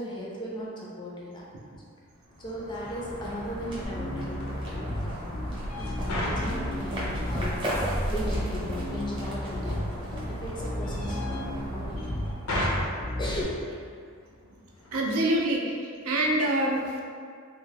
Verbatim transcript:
health will not support you that much. So that is another thing that I want to pinch out affects a person's Absolutely. And uh,